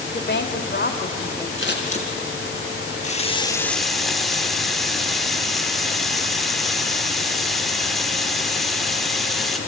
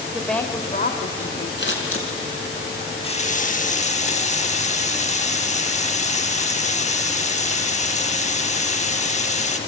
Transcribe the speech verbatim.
The bank is dropping.